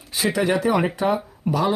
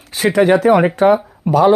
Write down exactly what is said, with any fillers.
সেটা যাতে অনেকটা ভালো